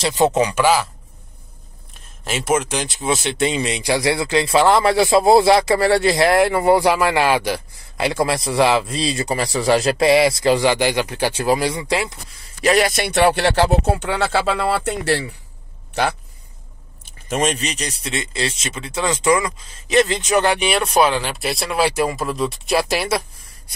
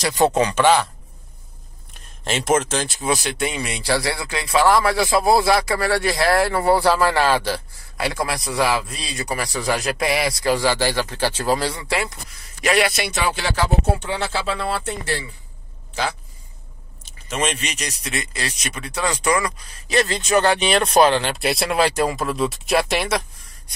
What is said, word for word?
você for comprar, é importante que você tenha em mente. Às vezes o cliente fala, ah, mas eu só vou usar a câmera de ré e não vou usar mais nada. Aí ele começa a usar vídeo, começa a usar G P S, quer usar dez aplicativos ao mesmo tempo. E aí a central que ele acabou comprando acaba não atendendo, tá? Então evite esse, esse tipo de transtorno e evite jogar dinheiro fora, né? Porque aí você não vai ter um produto que te atenda.